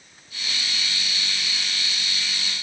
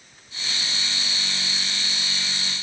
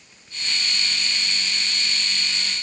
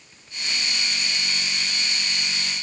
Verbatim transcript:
(no speech)